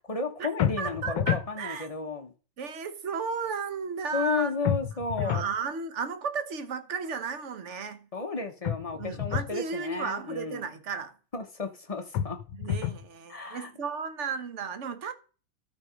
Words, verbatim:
これはコメディなのかよくわかんないけど。えー、そうなんだ。そうそうそう。あん、あの子たちばっかりじゃないもんね。そうですよ。まあお化粧もしてるしね。街中には溢れてないから。うん、そうそうそうそう。ねえ、そうなんだ。でもた